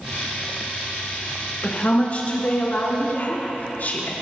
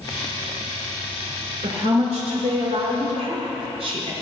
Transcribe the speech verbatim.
But how much do they allow you to have? She asked.